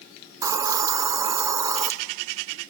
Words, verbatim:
(no speech)